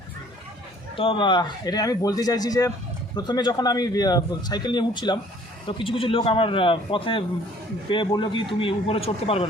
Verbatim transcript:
তো এটা আমি বলতে চাইছি যে প্রথমে যখন আমি সাইকেল নিয়ে উঠছিলাম তো কিছু কিছু লোক আমার পথে পেয়ে বললো কি তুমি উপরে চড়তে পারবে না।